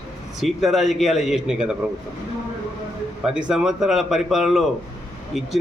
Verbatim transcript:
సీట్ల రాజకీయాలు చేసినాయి కదా ప్రభుత్వం. పది సంవత్సరాల పరిపాలనలో ఇచ్చిన